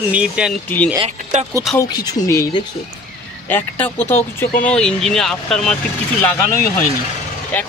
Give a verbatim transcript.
Neat and clean, একটা কোথাও কিছু নেই দেখছো, একটা কোথাও কিছু কোনো ইঞ্জিনে আফটার মার্কেট কিছু লাগানোই হয়নি।